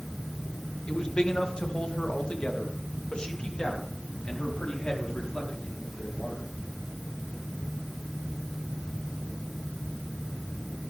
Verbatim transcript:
It was big enough to hold her all together, but she peeked out, and her pretty head was reflected in the clear water.